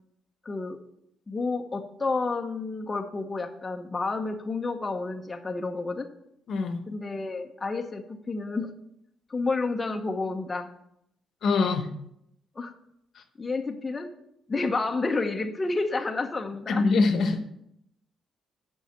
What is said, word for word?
그 뭐 어떤 걸 보고 약간 마음의 동요가 오는지 약간 이런 거거든? 응. 근데 아이에스에프피는 동물농장을 보고 온다. 응. 이엔티피는 내 마음대로 일이 풀리지 않아서 운다.